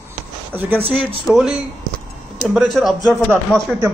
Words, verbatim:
As you can see, it slowly temperature observed for the atmospheric temperature.